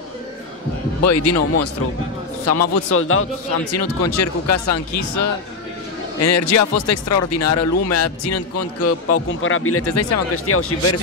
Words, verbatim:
Băi, din nou, monstru. Am avut sold out, am ținut concert cu casa închisă. Energia a fost extraordinară, lumea, ținând cont că au cumpărat bilete. Îți dai seama că știau și versul.